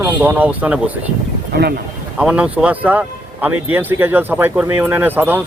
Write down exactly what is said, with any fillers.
এবং গণ অবস্থানে বসেছি। আমার নাম আমার নাম সুভাষ শাহ। আমি ডিএমসি ক্যাজুয়াল সাফাই কর্মী ইউনিয়নের সাধারণ